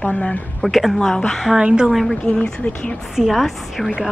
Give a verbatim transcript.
on them. We're getting low behind the Lamborghini so they can't see us. Here we go.